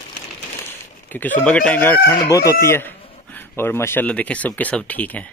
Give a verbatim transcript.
क्योंकि सुबह के टाइम यार ठंड बहुत होती है। और माशाल्लाह देखें सबके सब ठीक हैं।